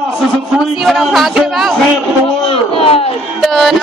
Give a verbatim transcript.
See what I'm talking about? The, the